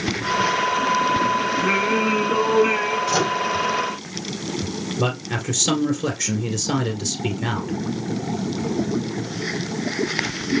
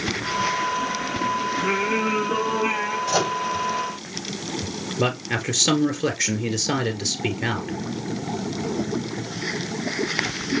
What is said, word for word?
But after some reflection, he decided to speak out.